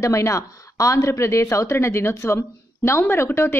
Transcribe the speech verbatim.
ఆంధ్రప్రదేశ్ అవతరణ దినోత్సవం నవంబర్ ఒకటో తేదీ